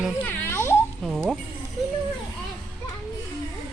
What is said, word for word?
โอ้